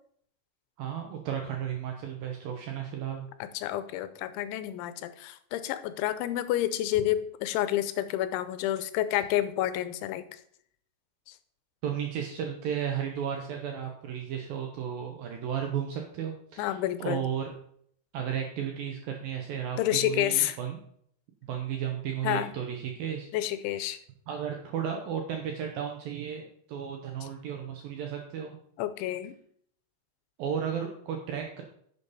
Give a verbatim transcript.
हाँ, उत्तराखंड और Himachal best option है फिलहाल। अच्छा ओके, उत्तराखंड एंड हिमाचल। तो अच्छा, उत्तराखंड में कोई अच्छी जगह शॉर्टलिस्ट करके बताओ मुझे, और उसका क्या क्या इम्पोर्टेंस है लाइक। तो नीचे से चलते हैं, हरिद्वार से अगर आप रिलीजियस हो तो हरिद्वार घूम सकते हो। हाँ बिल्कुल। और अगर एक्टिविटीज करनी है, जैसे तो राफ्टिंग ऋषिकेश। हुई, बंग बंगी जंपिंग हुई, हाँ तो ऋषिकेश। ऋषिकेश। अगर थोड़ा और टेम्परेचर डाउन चाहिए तो धनौल्टी और मसूरी जा सकते हो। ओके। और अगर कोई ट्रैक